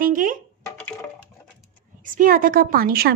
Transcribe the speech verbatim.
देंगे। इसमें आधा कप पानी शामिल